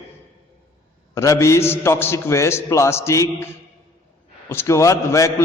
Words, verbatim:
rabies, toxic waste, plastic, उसके बाद vacuum